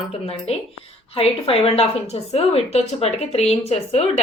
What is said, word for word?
ఉంటుందండి. Height five and half inches, width వచ్చేప్పటికి three inches.